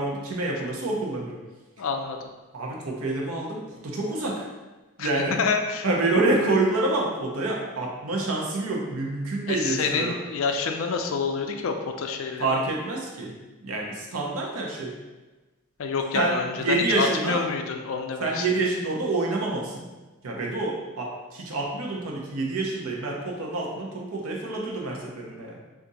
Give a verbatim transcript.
Kime yapılırsa o kullanırım. Anladım. Abi topu elime aldım. Pota çok uzak. Yani beni oraya koydular ama potaya atma şansım yok. Mümkün değil. E senin yaşında nasıl oluyordu ki o pota şeyleri? Fark etmez ki. Yani standart her şey. Ha, yok yani sen önceden hiç yaşında, atmıyor muydun? Onu demek sen yedi yaşında orada oynamamalısın. Ya Bedo hiç atmıyordum tabii ki. yedi yaşındayım. Ben potanın altından top potaya fırlatıyordum her seferinde.